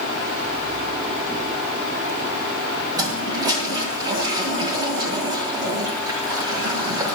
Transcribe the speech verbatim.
(no speech)